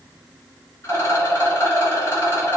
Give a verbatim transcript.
(no speech)